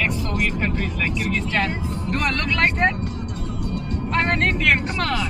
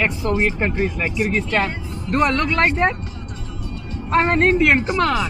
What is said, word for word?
Ex-Soviet countries like Kyrgyzstan. Do I look like that? I'm an Indian, come on.